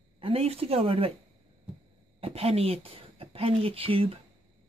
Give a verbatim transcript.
and they used to go around about a penny a, a penny a tube.